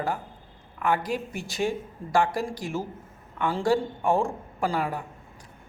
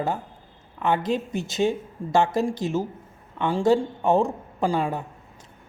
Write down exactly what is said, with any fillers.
आगे पीछे डाकन किलू, आंगन और पनाड़ा।